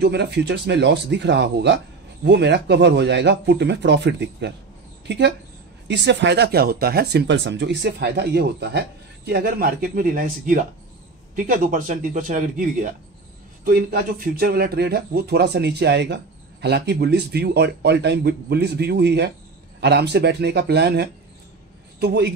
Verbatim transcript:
जो मेरा फ्यूचर्स में लॉस दिख रहा होगा वो मेरा कवर हो जाएगा पुट में प्रॉफिट दिखकर। ठीक है, इससे फायदा क्या होता है, सिंपल समझो। इससे फायदा ये होता है कि अगर मार्केट में रिलायंस गिरा, ठीक है, दो परसेंट तीन परसेंट अगर गिर गया तो इनका जो फ्यूचर वाला ट्रेड है वो थोड़ा सा नीचे आएगा। हालांकि बुलिश व्यू और ऑल टाइम बुलिश व्यू ही है, आराम से बैठने का प्लान है, तो वो